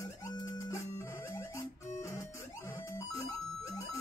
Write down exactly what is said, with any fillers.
(no speech)